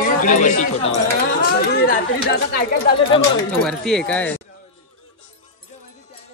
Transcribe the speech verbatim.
वरती छोटा रात्री काय काय झालं वरती आहे काय